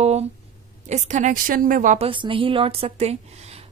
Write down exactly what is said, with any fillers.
तो इस कनेक्शन में वापस नहीं लौट सकते।